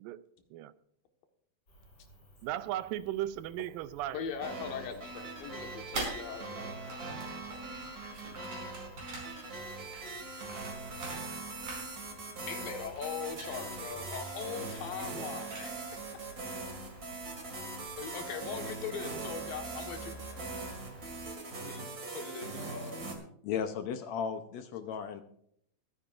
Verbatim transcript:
The, yeah. That's why people listen to me, because like. Oh yeah, I thought I got the first. He made a whole chart, bro. A whole timeline. Okay, walk me through this. So I'm with you. Yeah, so this all this regarding